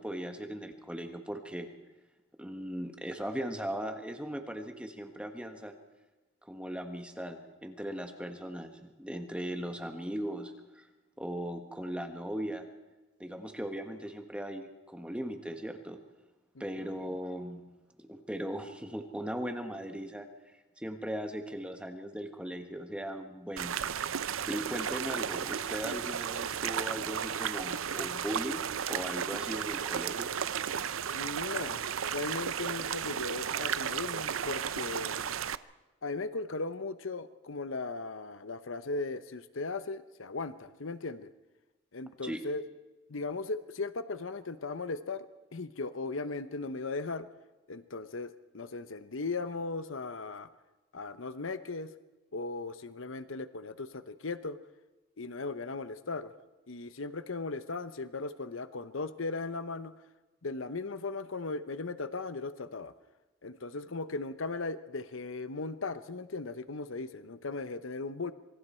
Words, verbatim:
podía hacer en el colegio porque mm, eso afianzaba, eso me parece que siempre afianza como la amistad entre las personas, entre los amigos o con la novia. Digamos que obviamente siempre hay como límites, ¿cierto? Ujú. Pero, pero una buena madriza siempre hace que los años del colegio sean buenos. Y cuénteme algo, ¿usted alguna vez tuvo algo así como un bullying o algo así en el colegio? No, realmente nunca llegué a bullying porque a mí me inculcaron mucho como la, la frase de si usted hace, se aguanta, ¿sí me entiende? Sí. Entonces, digamos, eh, cierta persona me intentaba molestar y yo obviamente no me iba a dejar, entonces nos encendíamos a, a darnos meques o simplemente le ponía tu estate quieto y no me volvían a molestar. Y siempre que me molestaban, siempre respondía con dos piedras en la mano, de la misma forma como ellos me trataban, yo los trataba. Entonces como que nunca me la dejé montar, ¿sí me entiende? Así como se dice, nunca me dejé tener un bull.